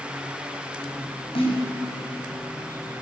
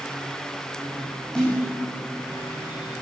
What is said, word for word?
(no speech)